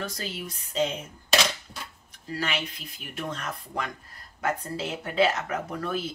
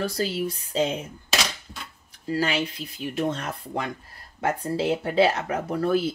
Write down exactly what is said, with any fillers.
Also use a knife if you don't have one. But in the epede abrabono